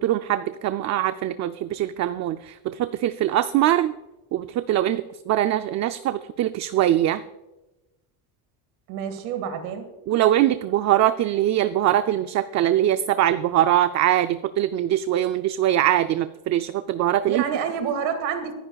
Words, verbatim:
لهم حبه كمون. اه عارفه انك ما بتحبيش الكمون. بتحطي فلفل اسمر، وبتحطي لو عندك كزبره ناشفه بتحطي لك شويه. ماشي. وبعدين ولو عندك بهارات اللي هي البهارات المشكله اللي هي السبع البهارات عادي، حطي لك من دي شويه ومن دي شويه عادي، ما بتفرقش. حطي البهارات اللي يعني اي بهارات عندك